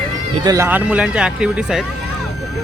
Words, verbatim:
इथे लहान मुलांच्या ॲक्टिव्हिटीज आहेत.